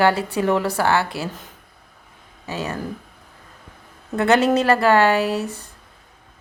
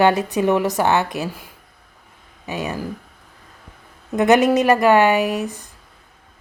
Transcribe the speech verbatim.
Galit si Lolo sa akin. Ayan. Gagaling nila guys.